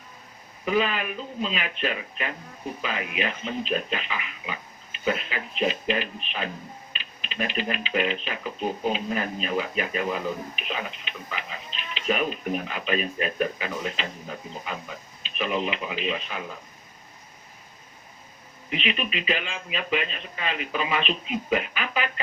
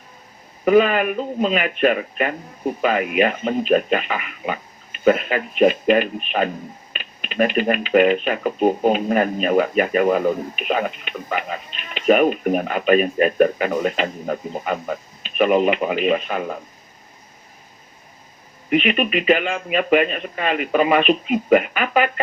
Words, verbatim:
selalu mengajarkan upaya menjaga akhlak, bahkan jaga lisan. Nah, dengan bahasa kebohongannya Yahya Wallawi itu sangat bertentangan jauh dengan apa yang diajarkan oleh Kanjeng Nabi Muhammad Shallallahu Alaihi Wasallam. Di situ di dalamnya banyak sekali, termasuk gibah. Apakah